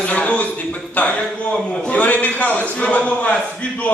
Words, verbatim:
Звернулись депутати. Ігор Михайлович, ви